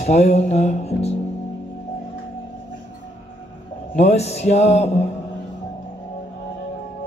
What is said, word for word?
Feiernacht, neues Jahr.